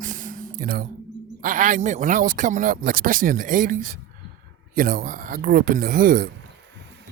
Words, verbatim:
You know, I, I admit, when I was coming up, like especially in the eighties, you know, I, I grew up in the hood.